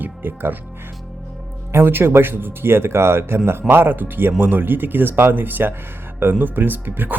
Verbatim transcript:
як кажуть. Але що, як бачите, тут є така темна хмара, тут є моноліт, який заспавнився. Ну, в принципі, прикольно.